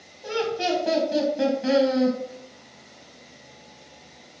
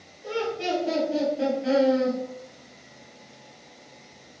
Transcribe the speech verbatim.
(no speech)